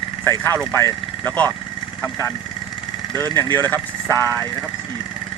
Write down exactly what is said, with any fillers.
ใส่ข้าวลงไปแล้วก็ทำการเดินอย่างเดียวเลยครับทรายนะครับฉีด